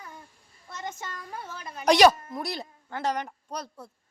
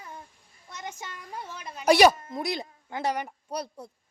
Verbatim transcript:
ஐயோ முடியல, வேண்டாம் வேண்டாம், போதும் போதும்.